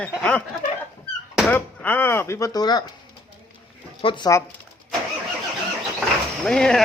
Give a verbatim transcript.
เอาครับอ้าวปิดประตูแล้วทดสอบนี่